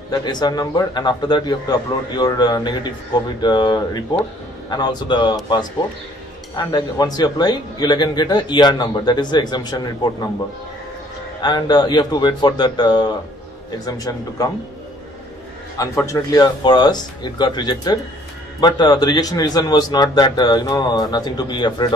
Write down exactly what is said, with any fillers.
that S R number, and after that you have to upload your uh, negative COVID uh, report and also the passport. And then once you apply, you'll again get a E R number, that is the exemption report number, and uh, you have to wait for that uh, exemption to come. Unfortunately uh, for us, it got rejected, but uh, the rejection reason was not that uh, you know nothing to be afraid of.